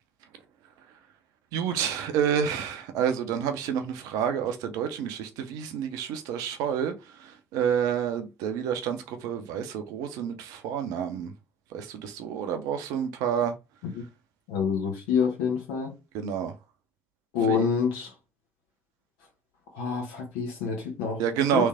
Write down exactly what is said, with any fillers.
Gut, äh, also dann habe ich hier noch eine Frage aus der deutschen Geschichte. Wie hießen die Geschwister Scholl, äh, der Widerstandsgruppe Weiße Rose mit Vornamen? Weißt du das so oder brauchst du ein paar? Mhm. Also Sophie auf jeden Fall. Genau. Und, oh fuck, wie hieß denn der Typ noch? Ja, genau.